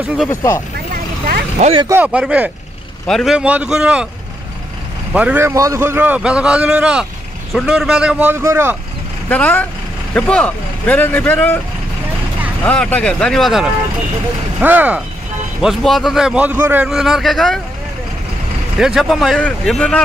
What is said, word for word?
చూపిస్తా అది ఎక్కువ పరివే పరివే మోదుకూరు పరివే మోదుకూరు పెదగాజులూరు చుండూరు మెదక మోదుకూరు అంతేనా చెప్పు పేరేంది నీ పేరు అట్టాగే ధన్యవాదాలు బస్సు పోతుంది మోదుకూరు ఎనిమిదిన్నరకేగా ఏం చెప్పమ్మా ఎనిమిదిన్నర